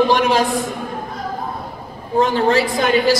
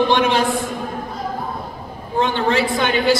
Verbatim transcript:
One of us were on the right side of history.